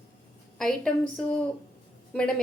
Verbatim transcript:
items madam